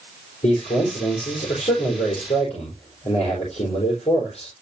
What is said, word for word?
These coincidences are certainly very striking, and they have a cumulative force.